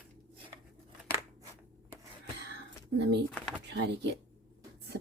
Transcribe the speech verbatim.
Let me try to get some